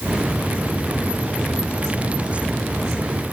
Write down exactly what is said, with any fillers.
(no speech)